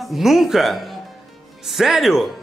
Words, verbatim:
Nunca? Sério?